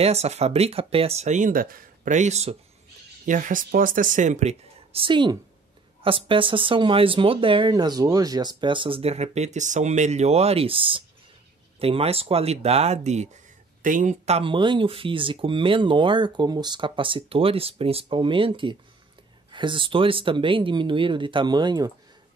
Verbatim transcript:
peça, fabrica peça ainda para isso? E a resposta é sempre sim. As peças são mais modernas hoje, as peças de repente são melhores, tem mais qualidade, tem um tamanho físico menor, como os capacitores principalmente. Resistores também diminuíram de tamanho,